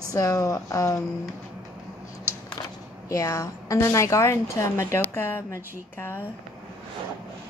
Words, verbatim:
So, um, yeah. And then I got into Madoka Magica.